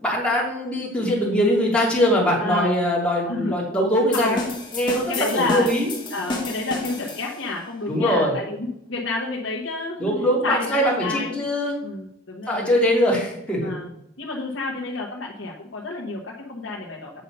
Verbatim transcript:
Bạn đã đi từ thiện được nhiều như người ta chưa mà bạn đòi đòi đòi tấu tố người ta? Nghe nó rất là vô lý. Ờ, cái đấy là tiêu chuẩn kép nhà, không đúng, đúng rồi. Tại việc nào là việc đấy chứ. Đúng đúng, bạn sai bạn phải chịu chứ. Ừ, sao lại chơi thế được? À. Nhưng mà dù sao thì bây giờ các bạn trẻ cũng có rất là nhiều các cái không gian để bày tỏ cảm